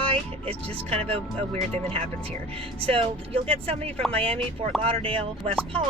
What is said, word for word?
It's just kind of a, a weird thing that happens here. So you'll get somebody from Miami, Fort Lauderdale, West Palm,